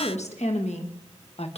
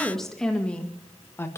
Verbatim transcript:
First enemy.